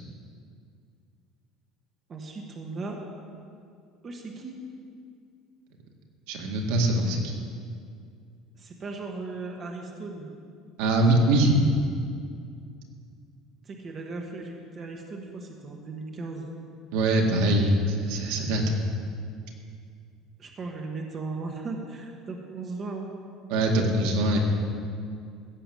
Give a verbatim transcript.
Ensuite, on a Oshiki. J'arrive même pas à savoir c'est qui. C'est pas genre euh, Harry Stone. Ah oui, oui. Tu sais que la dernière fois que j'ai écouté Harry Stone, je crois que c'était en deux mille quinze. Ouais, pareil. Ça, ça date, hein. Je pense que je vais le mettre en top onze vingt, hein. Ouais, top onze vingt, ouais.